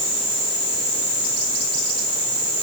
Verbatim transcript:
(no speech)